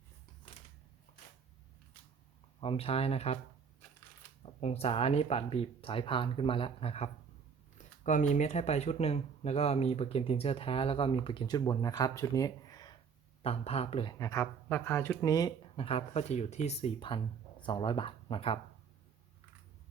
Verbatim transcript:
พร้อมใช้นะครับองศานี้ปัดบีบสายพานขึ้นมาแล้วนะครับก็มีเม็ดให้ไปชุดหนึ่งแล้วก็มีปะเกียนตีนเสื้อแท้แล้วก็มีปะเกียนชุดบนนะครับชุดนี้ตามภาพเลยนะครับราคาชุดนี้นะครับก็จะอยู่ที่ สี่พันสองร้อย บาทนะครับ